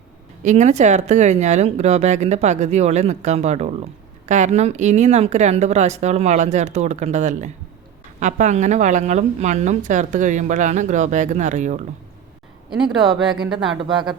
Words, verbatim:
ഇങ്ങനെ ചേർത്ത് കഴിഞ്ഞാലും ഗ്രോ ബാഗിൻ്റെ പകുതിയോളം നിൽക്കാൻ പാടുള്ളൂ. കാരണം ഇനി നമുക്ക് രണ്ട് പ്രാവശ്യത്തോളം വളം ചേർത്ത് കൊടുക്കേണ്ടതല്ലേ. അപ്പോൾ അങ്ങനെ വളങ്ങളും മണ്ണും ചേർത്ത് കഴിയുമ്പോഴാണ് ഗ്രോ ബാഗ് നിറയുള്ളൂ. ഇനി ഗ്രോ ബാഗിൻ്റെ നടുഭാഗത്ത്